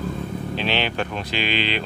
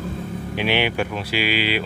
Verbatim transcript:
Ini berfungsi